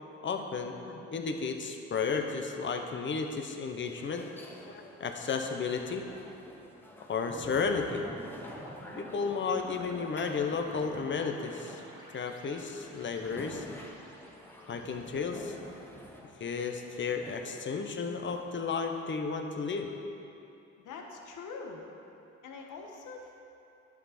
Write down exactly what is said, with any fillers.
often indicates priorities like communities' engagement, accessibility, or serenity. People might even imagine local amenities, cafes, libraries, hiking trails. Is there extension of the life they want to live? That's true. And I also